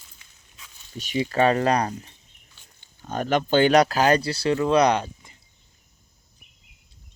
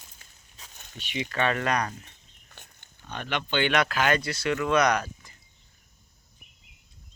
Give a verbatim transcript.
पिशवी काढलान आला पहिला खायची सुरुवात.